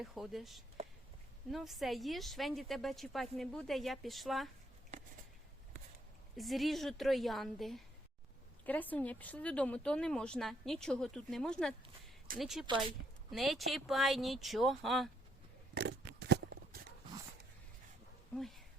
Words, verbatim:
Ходиш. Ну все, їж, Венді тебе чіпати не буде, я пішла, зріжу троянди. Красуня, пішли додому, то не можна, нічого тут не можна, не чіпай, не чіпай нічого. Ой,